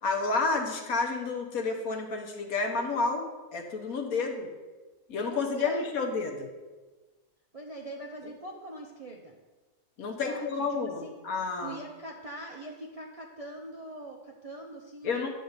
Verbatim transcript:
A lá, a descagem do telefone para a gente ligar é manual, é tudo no dedo. E eu não conseguia mexer o dedo. Pois é, e daí vai fazer como com a mão esquerda? Não tem como. Tipo assim, ah. Eu ia catar, ia ficar catando, catando assim. Eu não...